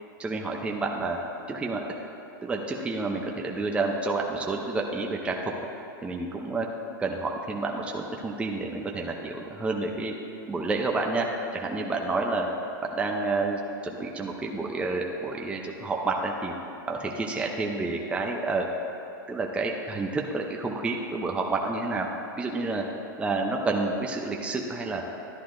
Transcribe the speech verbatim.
Cho mình hỏi thêm bạn là trước khi mà t tức là trước khi mà mình có thể là đưa ra cho bạn một số những gợi ý về trang phục ấy, thì mình cũng, ơ, cần hỏi thêm bạn một số cái thông tin để mình có thể là hiểu hơn về cái buổi lễ của bạn nha. Chẳng hạn như bạn nói là bạn đang, a, chuẩn bị cho một cái buổi, ờ, buổi chụp họp mặt á, thì bạn có thể chia sẻ thêm về cái, ờ, tức là cái hình thức với lại cái không khí của buổi họp mặt nó như thế nào? Ví dụ như là là nó cần cái sự lịch sự hay là